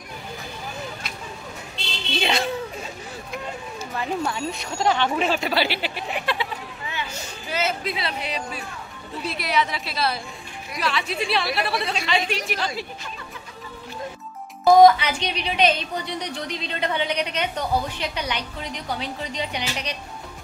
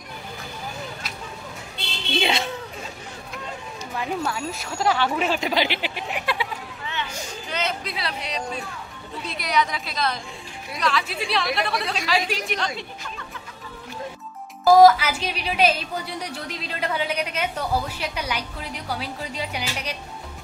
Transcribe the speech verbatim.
মানে মানুষ কতটা আগুড়ে হতে পারে। हेवी খেলাম हेवी मूवी के याद रखेगा आज इतनी हल्का तो তোকে খাই দিয়েছি আমি। তো আজকের ভিডিওটা এই পর্যন্ত। যদি ভিডিওটা ভালো লেগে থাকে তো অবশ্যই একটা লাইক করে দিও, কমেন্ট করে দিও, চ্যানেলটাকে